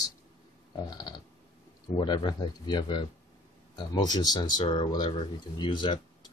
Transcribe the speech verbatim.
uh, whatever. Like if you have a, a motion sensor or whatever, you can use that